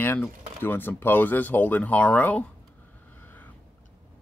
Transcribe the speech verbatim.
And doing some poses, holding Haro.